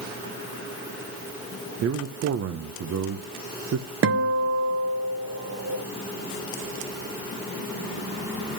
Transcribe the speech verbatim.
They were the forerunners of those systems.